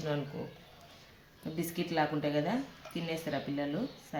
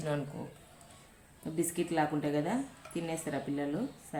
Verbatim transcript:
అనుకో బిస్కెట్ లాగా ఉంటాయి కదా, తినేస్తారు ఆ పిల్లలు.